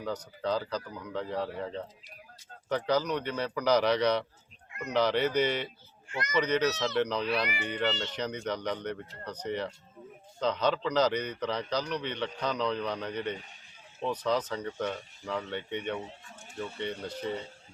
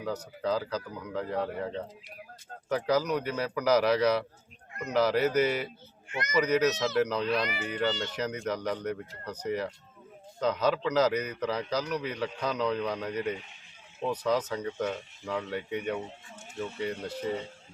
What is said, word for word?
ਦਾ ਸਤਿਕਾਰ ਖਤਮ ਹੁੰਦਾ ਜਾ ਰਿਹਾ ਗਾ। ਤਾਂ ਕੱਲ ਨੂੰ ਜਿਵੇਂ ਭੰਡਾਰਾ ਗਾ, ਭੰਡਾਰੇ ਦੇ ਉੱਪਰ ਜਿਹੜੇ ਸਾਡੇ ਨੌਜਵਾਨ ਵੀਰ ਆ ਨਸ਼ਿਆਂ ਦੀ ਦਲਦਲ ਦੇ ਵਿੱਚ ਫਸੇ ਆ, ਤਾਂ ਹਰ ਭੰਡਾਰੇ ਦੀ ਤਰ੍ਹਾਂ ਕੱਲ ਨੂੰ ਵੀ ਲੱਖਾਂ ਨੌਜਵਾਨ ਆ ਜਿਹੜੇ ਉਹ ਸਾਧ ਸੰਗਤ ਨਾਲ ਲੈ ਕੇ ਜਾਊ ਜੋ ਕਿ ਨਸ਼ੇ